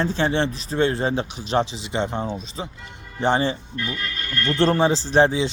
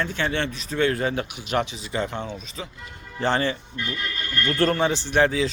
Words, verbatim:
kendi kendine düştü ve üzerinde kılcal çizikler falan oluştu. Yani bu, bu durumları sizler de yaşıyorsunuz.